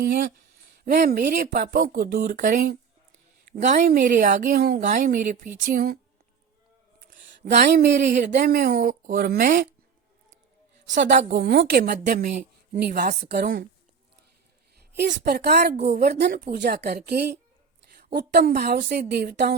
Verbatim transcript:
हैं वह मेरे पापों को दूर करें। गाय मेरे आगे हो, गाय मेरे पीछे हो, गाय मेरे हृदय में हो और मैं सदा गौओं के मध्य में निवास करूं। इस प्रकार गोवर्धन पूजा करके उत्तम भाव से देवताओं